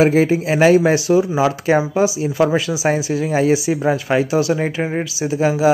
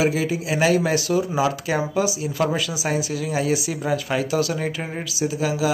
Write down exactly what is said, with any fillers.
We are getting N I Mysore North Campus, Information Science using I S C branch five thousand eight hundred, Siddhganga